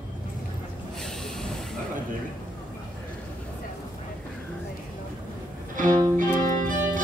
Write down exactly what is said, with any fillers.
Hi, baby.